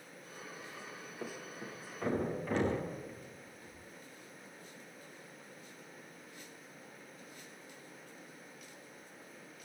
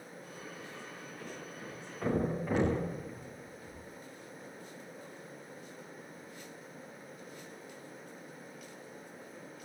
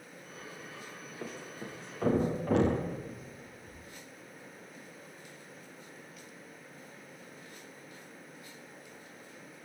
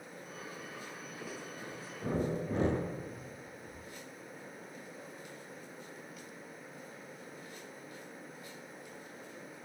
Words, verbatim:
(no speech)